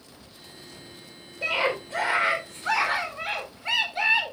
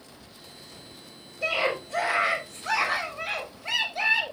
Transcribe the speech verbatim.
(no speech)